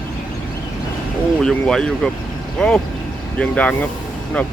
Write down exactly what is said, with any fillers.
โอ้ยังไหวอยู่ครับโอ้ยังดังครับ